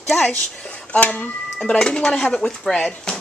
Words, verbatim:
dash, um, but I didn't want to have it with bread.